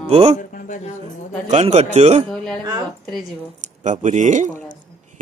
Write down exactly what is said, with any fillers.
कौन कर बापुरे